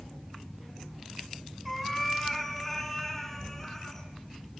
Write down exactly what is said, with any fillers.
(no speech)